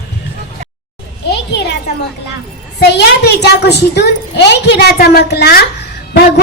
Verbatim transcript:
एक हिरा चमकला, सह्याद्रीच्या कुशीतून एक हिरा चमकला. भगवान